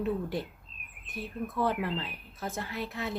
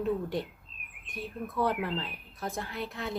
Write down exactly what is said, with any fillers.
ดูเด็กที่เพิ่งคลอดมาใหม่เขาจะให้ค่า